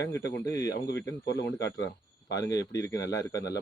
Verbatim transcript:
கிட்ட கொண்டு அவங்க வீட்டுல பொருளை கொண்டு காட்டுறான். பாருங்க எப்படி இருக்கு, நல்லா இருக்கா, நல்லா